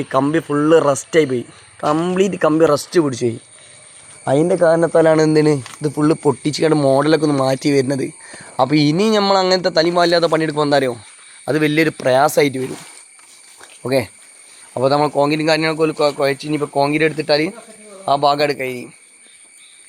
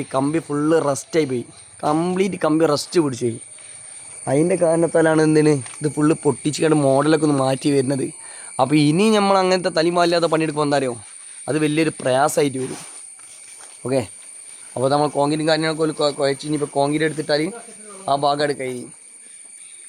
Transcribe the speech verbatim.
കമ്പി ഫുള്ള് റസ്റ്റായി പോയി, കംപ്ലീറ്റ് കമ്പി റസ്റ്റ് പിടിച്ചു പോയി. അതിൻ്റെ കാരണത്താലാണ് എന്തിന് ഇത് ഫുള്ള് പൊട്ടിച്ച് കണ്ട് മോഡലൊക്കെ ഒന്ന് മാറ്റി വരുന്നത്. അപ്പോൾ ഇനി നമ്മൾ അങ്ങനത്തെ തലിമാലില്ലാതെ പണിയെടുക്കുമ്പോൾ എന്താ അറിയോ, അത് വലിയൊരു പ്രയാസമായിട്ട് വരും. ഓക്കെ, അപ്പോൾ നമ്മൾ കോൺക്രീറ്റും കാര്യങ്ങളൊക്കെ കുഴച്ച് ഇനിയിപ്പോൾ കോൺക്രീറ്റ് എടുത്തിട്ടാൽ ആ ഭാഗമായിട്ട് കഴിഞ്ഞു.